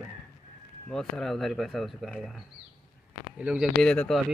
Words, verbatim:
बहुत सारा उधारी पैसा हो चुका है यहाँ। ये लोग जब दे देता तो अभी